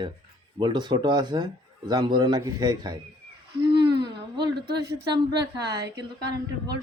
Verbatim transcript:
বল্টু ছোট আছে, জাম্বুরা নাকি খেয়ে খায়। হুম বল্টু তো জাম্বুরা খায়, কিন্তু কারেন্টের বল্টু